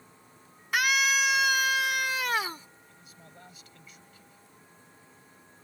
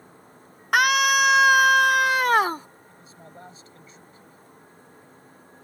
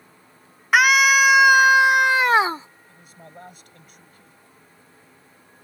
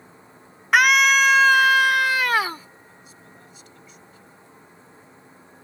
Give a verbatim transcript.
Ah! It's my last entry.